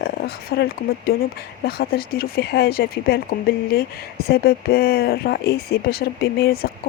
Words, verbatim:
غفر لكم الذنوب لخاطر ديروا في حاجة في بالكم باللي سبب الرئيسي باش ربي ما يرزقكم